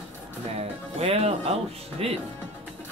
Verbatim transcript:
Mad. Well, oh shit.